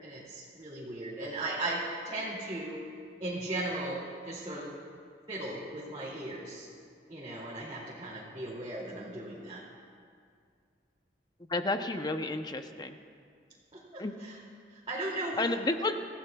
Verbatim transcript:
and it's really weird. And I, I tend to, in general, just sort of fiddle with my ears, you know, and I have to kind of be aware that I'm doing that. That's actually really interesting. I don't know if And this one